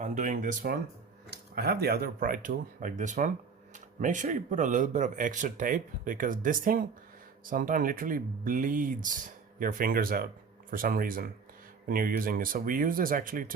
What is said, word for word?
undoing this one, I have the other pry tool like this one. Make sure you put a little bit of extra tape, because this thing sometimes literally bleeds your fingers out for some reason when you're using this. So we use this actually to